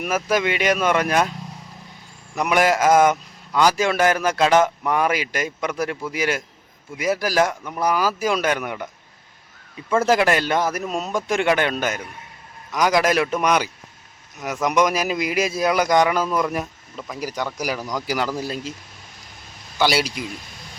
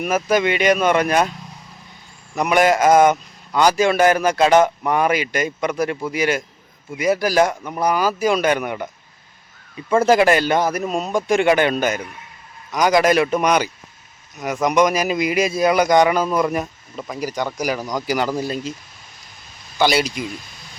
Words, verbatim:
ഇന്നത്തെ വീഡിയോ എന്ന് പറഞ്ഞാൽ നമ്മൾ ആദ്യം ഉണ്ടായിരുന്ന കട മാറിയിട്ട് ഇപ്പുറത്തൊരു പുതിയൊരു പുതിയതായിട്ടല്ല നമ്മൾ ആദ്യം ഉണ്ടായിരുന്ന കട, ഇപ്പോഴത്തെ കടയല്ല, അതിന് മുമ്പത്തെ ഒരു കട ഉണ്ടായിരുന്നു, ആ കടയിലോട്ട് മാറി. സംഭവം ഞാൻ വീഡിയോ ചെയ്യാനുള്ള കാരണം എന്ന് പറഞ്ഞാൽ ഇവിടെ ഭയങ്കര ചറക്കലാണ്, നോക്കി നടന്നില്ലെങ്കിൽ തലയിടിച്ച് വീഴും.